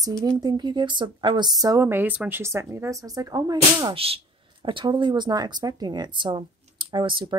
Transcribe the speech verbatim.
receiving thank you gifts. So I was so amazed when she sent me this. I was like, oh my gosh, I totally was not expecting it. So I was super